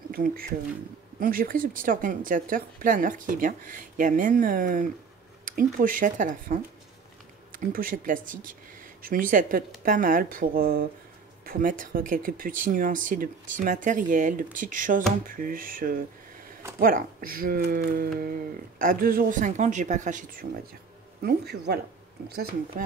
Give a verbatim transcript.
Donc, euh, donc j'ai pris ce petit organisateur planeur qui est bien. Il y a même euh, une pochette à la fin. Une pochette plastique. Je me dis que ça peut être pas mal pour, euh, pour mettre quelques petits nuanciers de petits matériels, de petites choses en plus. Euh, voilà. Je... À deux euros cinquante, j'ai pas craché dessus, on va dire. Donc voilà. Donc ça, c'est mon premier